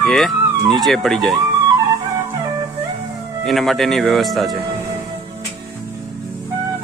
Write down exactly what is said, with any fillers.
એ નીચે પડી જાય એના માટેની વ્યવસ્થા છે.